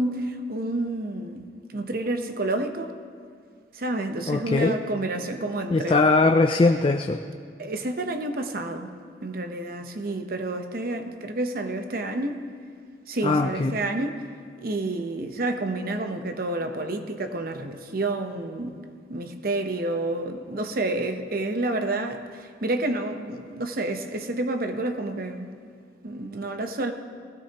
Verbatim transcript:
un, un thriller psicológico, ¿sabes? Entonces es okay. Una combinación como entre... Y está reciente eso. Ese es del año pasado, en realidad, sí, pero este creo que salió este año. Sí, ah, salió okay. este año. Y, ¿sabes? Combina como que todo, la política con la religión, misterio, no sé, es, es la verdad. Mira que no, no sé, es, ese tipo de películas como que no las suelo